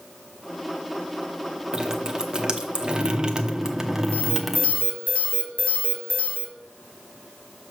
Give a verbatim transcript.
(no speech)